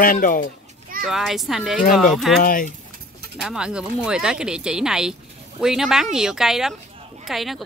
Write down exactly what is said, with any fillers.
Randall Dry San Diego Randall ha. Dry. Đó mọi người muốn mua thì tới cái địa chỉ này. Quyên nó bán nhiều cây lắm. Cây nó cũng